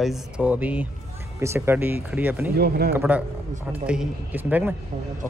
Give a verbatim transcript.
Guys तो अभी पीछे गाड़ी खड़ी है अपनी, कपड़ा हटते ही किस बैग में।